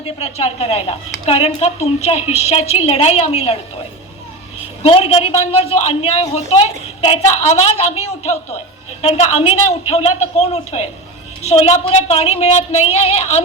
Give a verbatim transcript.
प्रचार करायला, कारण का तुमच्या हिश्श्याची लढाई आम्ही लढतोय. गोरगरिबांवर जो अन्याय होतोय त्याचा आवाज आम्ही उठवतोय, कारण का आम्ही नाही उठवला तर कोण उठवेल. सोलापुरात पाणी मिळत नाहीये हे